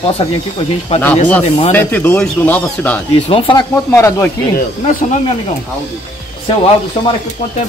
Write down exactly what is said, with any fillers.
Possa vir aqui com a gente para atender essa demanda. setenta e dois do Nova Cidade. Isso, vamos falar com outro morador aqui. Beleza. Como é seu nome, meu amigão? Aldo. Seu Aldo, o senhor mora aqui há quanto tempo?